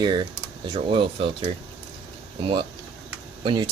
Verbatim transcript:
Here is your oil filter, and what when you